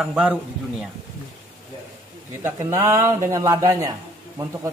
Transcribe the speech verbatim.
yang baru di dunia. Kita kenal dengan ladanya, bentuk